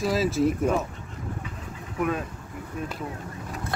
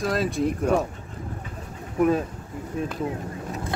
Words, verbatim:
の園賃いくら？これえっと